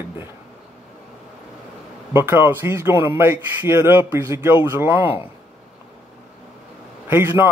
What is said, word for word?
because he's going to make shit up as he goes along. He's not